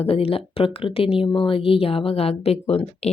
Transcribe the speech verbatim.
ಆಗೋದಿಲ್ಲ. ಪ್ರಕೃತಿ ನಿಯಮವಾಗಿ ಯಾವಾಗ ಆಗಬೇಕು ಅಂತ